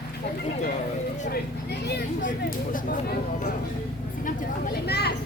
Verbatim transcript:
Sinan